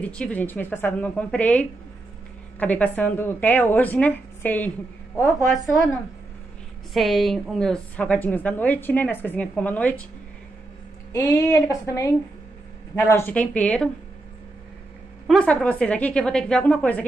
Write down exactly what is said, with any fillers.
Positivo, gente, mês passado não comprei. Acabei passando até hoje, né? Sem o vó sono, sem os meus salgadinhos da noite, né? Minhas coisinhas que como à noite. E ele passou também na loja de tempero. Vou mostrar pra vocês aqui que eu vou ter que ver alguma coisa aqui.